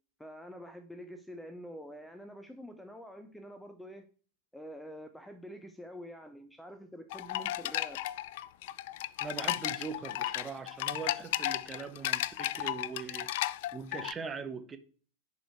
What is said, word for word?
فانا بحب ليجاسي لانه يعني انا بشوفه متنوع، ويمكن انا برضو ايه، آه، آه، بحب ليجاسي قوي يعني. مش عارف انت بتحب مين في الراب؟ انا بحب الجوكر بصراحه، عشان هو تحس ان كلامه منطقي و... وكشاعر وكده.